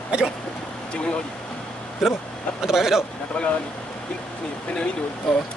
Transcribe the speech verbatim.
Ayo. Cik Wing Audi. Kenapa? Hantar barang kat dah. Hantar barang ni. Ni, benda Indo. Oh.